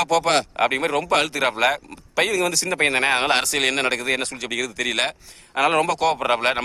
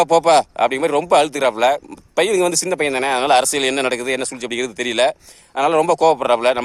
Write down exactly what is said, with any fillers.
போப்பா அப்படிங்கிற மாதிரி ரொம்ப அழுத்துறாப்புல. பையனுங்க வந்து சின்ன பையன் தானே, அதனால அரசியல் என்ன நடக்குது என்ன சொல்லி அப்படிங்கிறது தெரியல, அதனால ரொம்ப கோவப்படுறாப்புல.